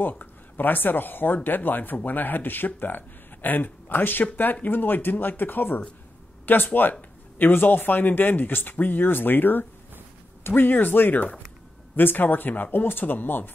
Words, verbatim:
book, but I set a hard deadline for when I had to ship that. And I shipped that even though I didn't like the cover. Guess what? It was all fine and dandy because three years later, three years later, this cover came out, almost to the month.